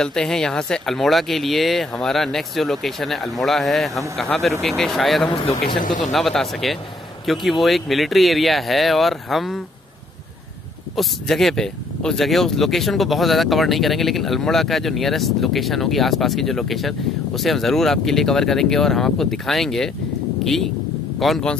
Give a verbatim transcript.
चलते हैं यहाँ से अल्मोड़ा के लिए। हमारा नेक्स्ट जो लोकेशन है अल्मोड़ा है। हम कहाँ पे रुकेंगे शायद हम उस लोकेशन को तो ना बता सकें क्योंकि वो एक मिलिट्री एरिया है और हम उस जगह पे उस जगह उस लोकेशन को बहुत ज़्यादा कवर नहीं करेंगे, लेकिन अल्मोड़ा का जो नियरेस्ट लोकेशन होगी आसपास की जो लोकेशन उसे हम ज़रूर आपके लिए कवर करेंगे और हम आपको दिखाएंगे कि कौन कौन